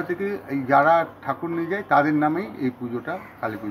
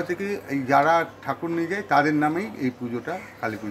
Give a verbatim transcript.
থেকে যারা ঠাকুর নিয়ে যায় তাদের নামেই এই পুজোটা কালী পুজো।